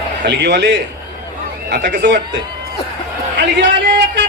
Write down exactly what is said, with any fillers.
हलगीवाले आता कसं वाटतंय? हलगीवाले